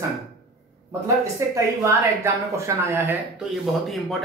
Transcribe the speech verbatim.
मतलब इससे कई बार एग्जाम में क्वेश्चन आया है, तो ये बहुत ही इंपॉर्टेंट